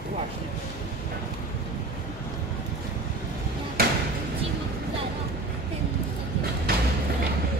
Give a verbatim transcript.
Właśnie. Ten